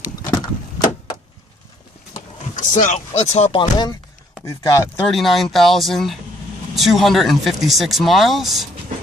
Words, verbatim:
So let's hop on in. We've got thirty-nine thousand two hundred fifty-six miles.